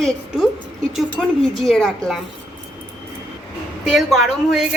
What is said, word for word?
একটু কিছুক্ষণ ভিজিয়ে রাখলাম। তেল গরম হয়ে গেছে।